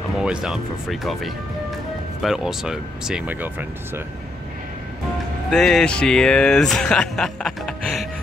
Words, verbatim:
I'm always down for free coffee, but also seeing my girlfriend, so. There she is.